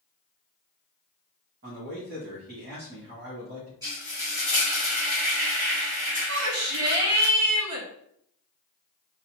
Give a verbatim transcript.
On the way thither, he asked me how I would like to. For shame!